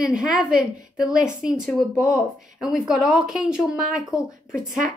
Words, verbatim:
in heaven, the listening to above. And we've got Archangel Michael protect